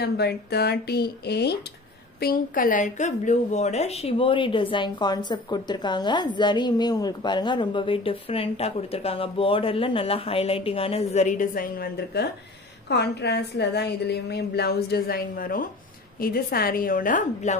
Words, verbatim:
Number thirty-eight. Pink color ku blue border shibori design concept கொடுத்திருக்காங்க. ஜரியுமே உங்களுக்கு பாருங்க ரொம்பவே டிஃபரண்டா கொடுத்திருக்காங்க. borderல நல்ல highlighting ஆன zari design வந்திருக்கு. contrastல தான் இதுலயுமே blouse design வரும். இது saree ஓட blouse